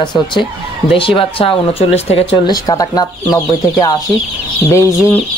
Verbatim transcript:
আছে হচ্ছে দেশি বাচ্চা উনচল্লিশ থেকে চল্লিশ, কাটাকনাথ নব্বই থেকে আশি, বেইজিং